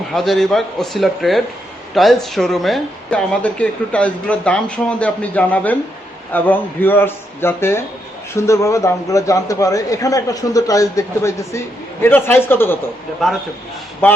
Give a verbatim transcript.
হাজারীবাগ ওসিলা trade tiles শোরুমে। আমাদেরকে একটু টাইলসগুলোর দাম সম্বন্ধে আপনি জানাবেন এবং ভিউয়ার্স যাতে সুন্দরভাবে দামগুলো জানতে পারে। এখানে একটা সুন্দর টাইলস দেখতে পাইতেছি, এটা সাইজ কত কত? বারো চব্বিশ।